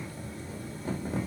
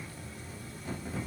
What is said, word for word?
(no speech)